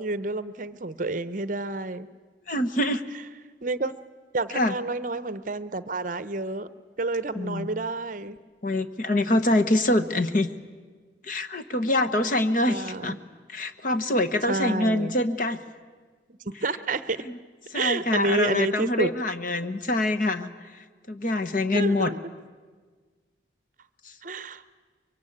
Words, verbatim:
ยืนด้วยลำแข้งของตัวเองให้ได้ นี่ก็อยากค่ะทำงานน้อยๆเหมือนกันแต่ภาระเยอะ ก็เลยอืทำน้อยไม่ได้มเว้ยอันนี้เข้าใจที่สุดอันนี้ทุกอย่างต้องใช้เงิใช่นค่ะความสวยก็ต้อใช่ งใช้เงินเช่นกัน ใช่ใช่ค่ะอันนี้เราอันนี้เลยต้องรีที่สุดบหาเงินใช่ค่ะทุกอย่างใช้เงินหมด